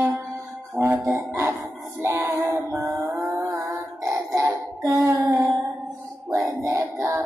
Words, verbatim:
قد أفلح من تزكى وذكر